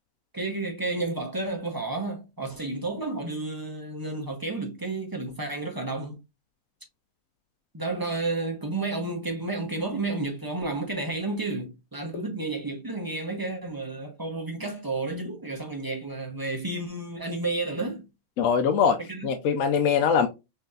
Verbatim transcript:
cái cái, cái nhân vật á, của họ họ xây dựng tốt lắm, họ đưa nên họ kéo được cái cái lượng fan rất là đông. Đó, đó cũng mấy ông kia, mấy ông K-pop, mấy ông Nhật, ông làm mấy cái này hay lắm chứ. Là anh cũng thích nghe nhạc Nhật đó, nghe mấy cái mà Homo Castle đó chính, rồi xong rồi nhạc mà về phim anime rồi đó. Rồi đúng rồi, Mấy cái nhạc phim anime nó là